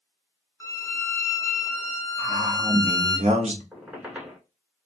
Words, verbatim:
Amigos